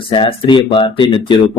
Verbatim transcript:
శాస్త్రీయ భారతీయ నృత్య రూపం